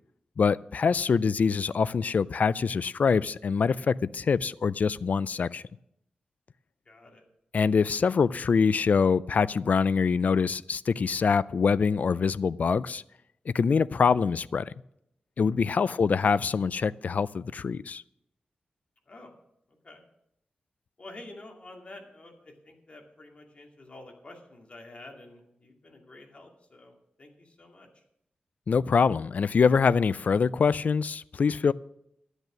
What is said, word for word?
But pests or diseases often show patches or stripes and might affect the tips or just one section. Got it. And if several trees show patchy browning or you notice sticky sap, webbing, or visible bugs, it could mean a problem is spreading. It would be helpful to have someone check the health of the trees. Oh, okay. Well, hey, you know, on that note, I think that pretty much answers all the questions I had, and you've been a great help. So thank you so much. No problem. And if you ever have any further questions, please feel